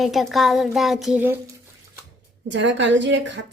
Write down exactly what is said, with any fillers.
এটা কালো জিরে, যারা কালো জিরে খাচ্ছে